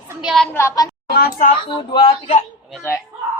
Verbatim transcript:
sembilan delapan. satu, dua, tiga. Biasa.